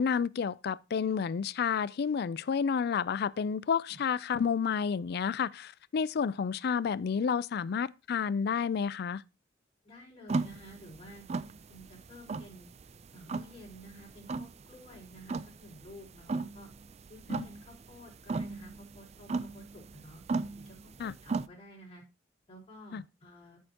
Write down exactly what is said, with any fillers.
นำเกี่ยวกับเป็นเหมือนชาที่เหมือนช่วยนอนหลับอะค่ะเป็นพวกชาคาโมไมล์อย่างเงี้ยค่ะในส่วนของชาแบบนี้เราสามารถทานได้ไหมคะได้เลยนะคะหรือว่าคุณจะเพิ่มเป็นเอ่อมื้อเย็นนะคะเป็นพวกกล้วยนะคะสักหนึ่งลูกเนาะแล้วก็หรือจะเป็นข้าวโพดก็ได้นะคะข้าวโพดต้มข้าวโพดสุกอะเนาะหรือจะข้าวโพค่ะดเผาก็ได้นะคะแล้วก็ค่ะเอ่อ